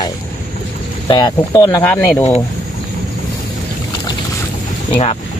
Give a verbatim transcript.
แต่ทุกต้นนะครับนี่ดูนี่ครับ